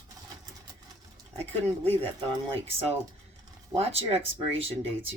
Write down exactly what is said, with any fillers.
I couldn't believe that though. I'm like, so watch your expiration dates.